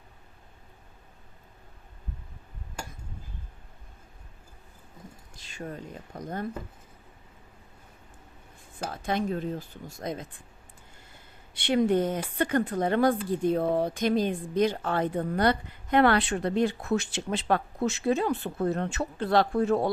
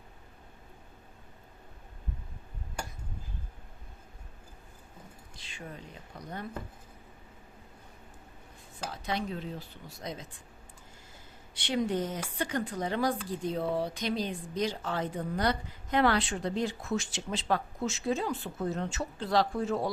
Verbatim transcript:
Şöyle yapalım. Zaten görüyorsunuz. Evet. Şimdi sıkıntılarımız gidiyor. Temiz bir aydınlık. Hemen şurada bir kuş çıkmış. Bak kuş görüyor musun kuyruğunu? Çok güzel kuyruğu olan